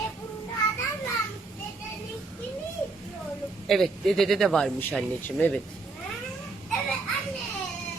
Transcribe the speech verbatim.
Evet, dede de varmış anneciğim, evet.